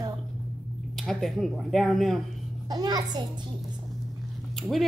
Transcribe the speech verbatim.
I think I'm going down now. I'm not saying teeth. We didn't